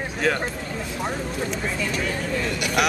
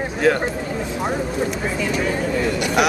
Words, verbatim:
Yeah.